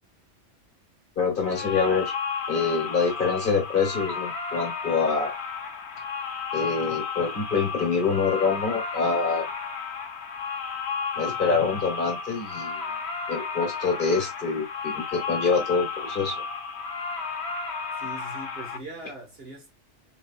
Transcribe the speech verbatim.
pero también sería ver eh, la diferencia de precios en cuanto a, eh, por ejemplo, imprimir un órgano a esperar a un donante y el costo de este y que conlleva todo el proceso. Sí, sí, sí, pues sería, sería